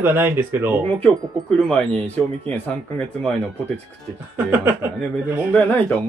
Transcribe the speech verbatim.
がないんですけど。僕も今日ここ来る前に、賞味期限さんかげつまえのポテチ食ってきてますからね。別に問題ないとは思う。